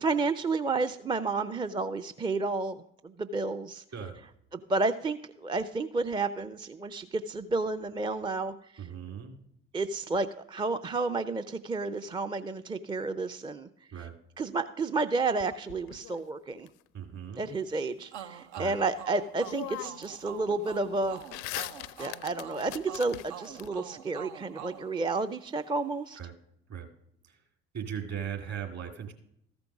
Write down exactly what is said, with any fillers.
Financially wise, my mom has always paid all the bills, Good. uh, but I think I think what happens when she gets a bill in the mail now, Mhm. it's like, "How how am I gonna take care of this? How am I gonna take care of this?" And Right. 'cause my 'cause my dad actually was still working at Mhm. his age, Oh, and oh, I I oh, I oh, think it's oh, just a little oh, bit of oh, a oh, yeah, oh, I don't know, I oh, think it's a oh, a just a oh, little oh, scary, oh, kind of like a oh. reality check almost. Right, right. Did your dad have life insurance?